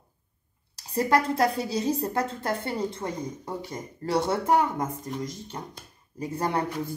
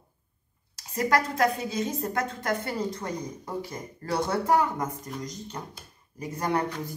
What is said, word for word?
C'est pas tout à fait guéri, c'est pas tout à fait nettoyé. Ok. Le retard, ben, c'était logique. Hein. L'examen positif.